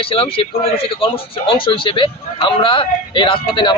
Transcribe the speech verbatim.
এসেছিলাম সেই পূর্ব ঘোষিত কর্মসূচির অংশ হিসেবে আমরা এই রাজপথে